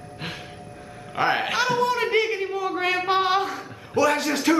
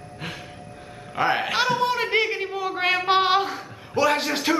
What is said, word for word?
All right. I don't want to dig anymore, Grandpa. Well, that's just too